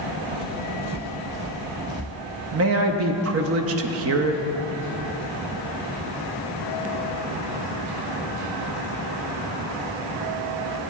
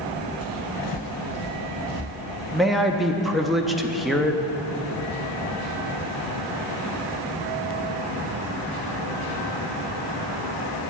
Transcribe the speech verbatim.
May I be privileged to hear it?